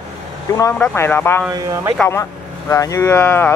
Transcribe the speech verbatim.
Chú nói đất này là ba mấy công á, là như ở